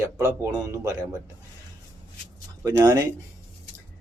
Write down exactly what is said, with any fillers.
എപ്പോഴാണ് പോകണമെന്നൊന്നും പറയാൻ പറ്റില്ല. അപ്പോൾ ഞാൻ